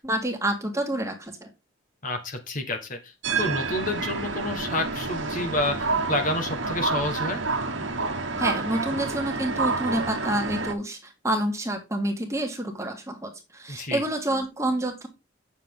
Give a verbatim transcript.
মাটির আর্দ্রতা ধরে রাখা যায়। আচ্ছা ঠিক আছে। তো নতুনদের জন্য কোনো শাকসবজি বা লাগানো সবথেকে সহজ হয়? হ্যাঁ, নতুনদের জন্য কিন্তু ধনেপাতা, লেটুস, পালং শাক বা মেথি দিয়ে শুরু করা সহজ। জি। এগুলো জল কম যত্ন